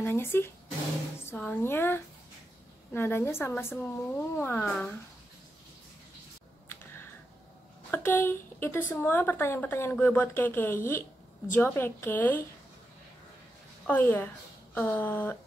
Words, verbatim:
Nanya sih, soalnya nadanya sama semua. Oke, okay, itu semua pertanyaan-pertanyaan gue buat K K I. Jawab ya, Kay. Oh iya, uh,